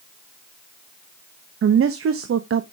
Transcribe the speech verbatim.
Her mistress looked up